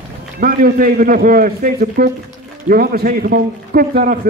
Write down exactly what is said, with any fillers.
Manuel Teven nog uh, steeds op kop. Johannes Hegeman komt daarachter.